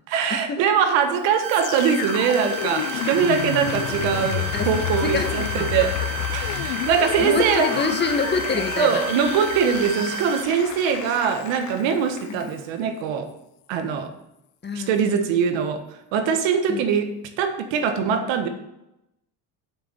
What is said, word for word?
でも恥ずかしかったですね。なんか一人だけなんか違う方向に行っちゃってて。なんか先生文集に残ってるみたいな。残ってるんですよ。しかも先生がなんかメモしてたんですよね。こうあの一人ずつ言うのを。私の時にピタって手が止まったんで